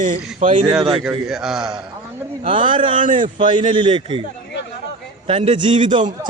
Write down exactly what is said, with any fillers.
ആരാണ് ഫൈനലിലേക്ക്? തന്റെ ജീവിതം